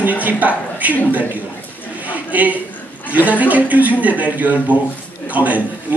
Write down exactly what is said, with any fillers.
Vous n'étiez pas qu'une belle gueule. Et il y en avait quelques-unes des belles gueules, bon, quand même.